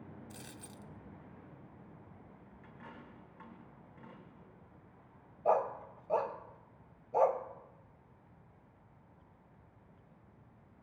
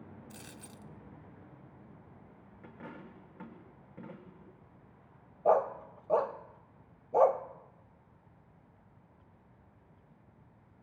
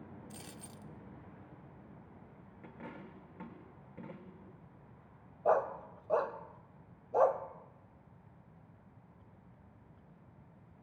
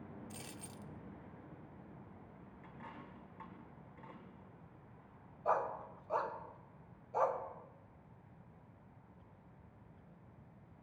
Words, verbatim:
(no speech)